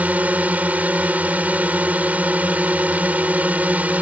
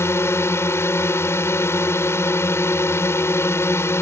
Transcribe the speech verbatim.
(no speech)